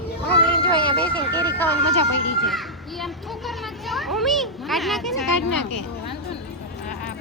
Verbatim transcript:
હું જો અહીંયા બેસીને કેરી ખાવાની મજા પડી છે. ઈ આમ ઠોકરમાં જ ઉમી કાઢ નાખે ને કાઢ નાખે.